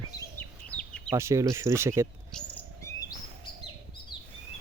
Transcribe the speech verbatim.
পাশে হলো সরিষা ক্ষেত।